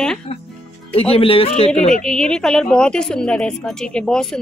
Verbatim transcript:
एक ये मिलेगा, ये भी देखिए, ये भी कलर बहुत ही सुंदर है इसका। ठीक है, बहुत सुंदर।